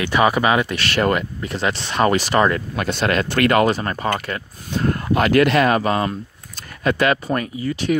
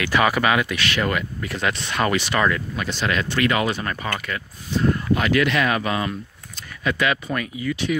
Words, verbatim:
They talk about it, they show it, because that's how we started. Like I said, I had three dollars in my pocket. I did have, um, at that point, YouTube